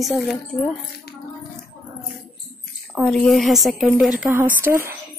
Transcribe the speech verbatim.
सब रहती है। और ये है सेकेंड ईयर का हॉस्टल।